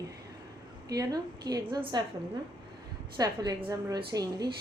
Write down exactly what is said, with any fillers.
কি জানো কি এক্সাম স্যাফল না স্যাফল এক্সাম রয়েছে ইংলিশ